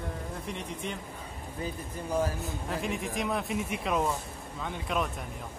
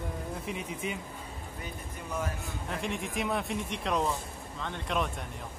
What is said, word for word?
انفينيتي تيم انفينيتي تيم انفينيتي تيم وانفينيتي كرو معنا الكرو ثانيه.